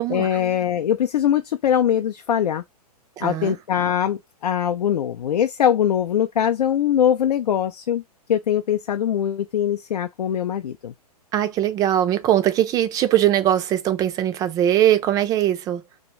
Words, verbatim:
Vamos lá. Eh, eu preciso muito superar o medo de falhar, ao Tá. tentar algo novo. Esse algo novo, no caso, é um novo negócio que eu tenho pensado muito em iniciar com o meu marido. Ai, que legal. Me conta, que que tipo de negócio vocês estão pensando em fazer? Como é que é isso?